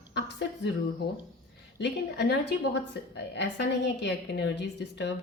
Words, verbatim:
upset ज़रूर हो, लेकिन एनर्जी बहुत ऐसा नहीं है कि एक एनर्जीज डिस्टर्ब